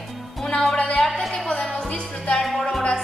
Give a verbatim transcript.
una obra de arte que podemos disfrutar por horas